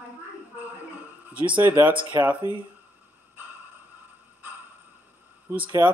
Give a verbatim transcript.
Did you say that's Kathy? Who's Kathy?